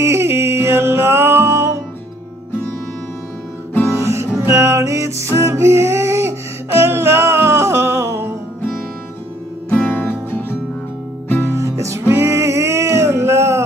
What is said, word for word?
alone. No need to be alone. It's real love.